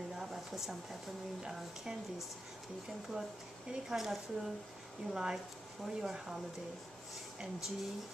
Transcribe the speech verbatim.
I put some peppermint uh, candies. You can put any kind of food you like for your holiday. And G,